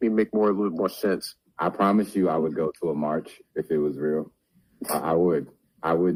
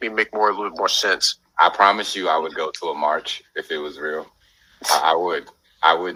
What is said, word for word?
me make more a little more sense. I promise you, I would go to a march if it was real. I, I would. I would.